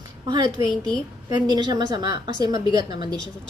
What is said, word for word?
one hundred twenty, pero hindi na siya masama kasi mabigat naman din siya sa